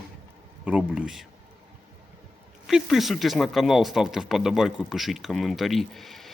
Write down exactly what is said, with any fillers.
роблюсь. Підписуйтесь на канал, ставте вподобайку, пишіть коментарі.